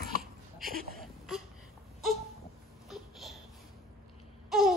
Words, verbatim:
(no speech)